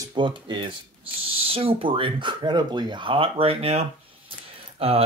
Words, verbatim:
book is super incredibly hot right now. Uh,